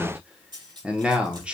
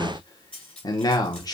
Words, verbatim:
And now